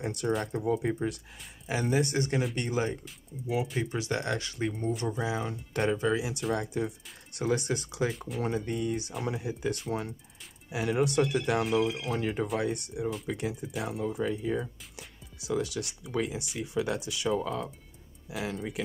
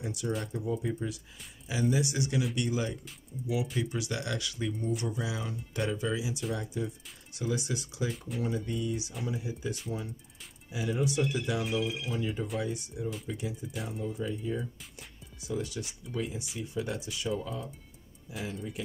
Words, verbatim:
interactive wallpapers, and this is going to be like wallpapers that actually move around, that are very interactive. So let's just click one of these. I'm going to hit this one and it'll start to download on your device. It'll begin to download right here. So let's just wait and see for that to show up, and we can